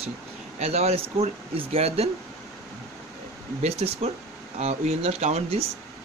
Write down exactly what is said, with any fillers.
As our score is greater than best score, uh, we will not count this